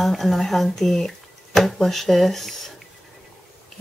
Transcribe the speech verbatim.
and then I had the Luscious